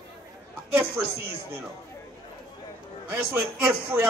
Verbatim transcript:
Every seasoning. And that's when every